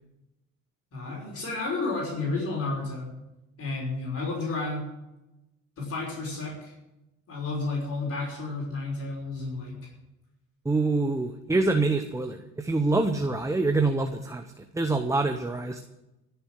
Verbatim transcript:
Uh, so I remember watching the original Naruto, and you know I loved Jiraiya. The fights were sick. I loved like all the backstory with Nine Tails and like. Ooh, here's a mini spoiler. If you love Jiraiya, you're gonna love the time skip. There's a lot of Jiraiya's